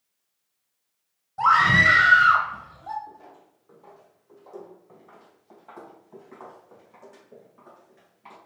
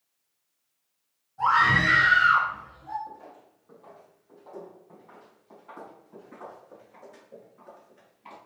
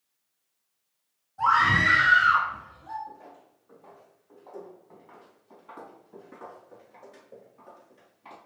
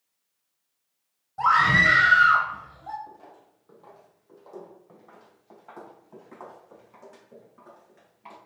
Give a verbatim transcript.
(no speech)